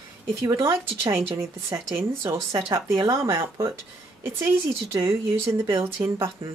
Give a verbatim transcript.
If you would like to change any of the settings or set up the alarm output, it's easy to do using the built-in buttons.